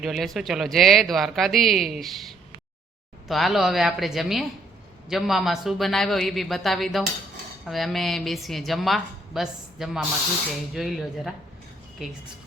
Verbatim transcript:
જો લેશું. ચલો, જય દ્વારકાધીશ. તો હાલો હવે આપણે જમીએ. જમવામાં શું બનાવ્યો એ બી બતાવી દઉં. હવે અમે બેસીએ જમવા. બસ જમવામાં શું છે એ જોઈ લો જરા. કે